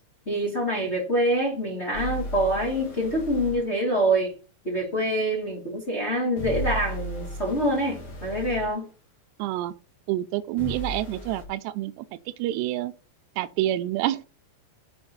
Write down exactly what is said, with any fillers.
Thì sau này về quê ấy, mình đã có ấy, kiến thức như thế rồi thì về quê mình cũng sẽ dễ dàng sống hơn ấy, có thấy về không? Ờ, ừ, tôi cũng nghĩ vậy. Nói chung là quan trọng mình cũng phải tích lũy ờ, cả tiền nữa.